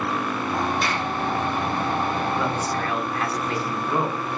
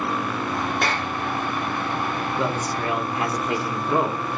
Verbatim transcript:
Well, this trail has a place in the road.